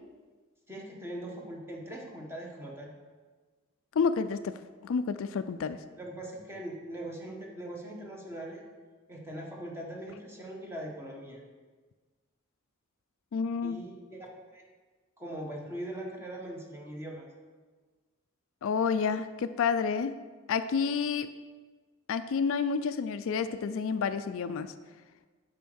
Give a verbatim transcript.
Sí, es que estoy en dos facul- en tres facultades como tal. ¿Cómo que tres, te- cómo que tres facultades? Lo que pasa es que en negocios, inter- negocios internacionales está en la Facultad de Administración y la de Economía. Mm, Y como va incluido en la carrera, me enseñan idiomas. oh, ya, qué padre, ¿eh? Aquí, aquí no hay muchas universidades que te enseñen varios idiomas.